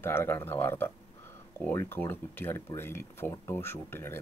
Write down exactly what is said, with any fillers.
താഴെ കാണുന്ന വാർത്ത. കോഴിക്കോട് കുറ്റ്യാടിപ്പുഴയിൽ ഫോട്ടോഷൂട്ടിനിടെ